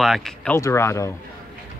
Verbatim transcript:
Black Eldorado.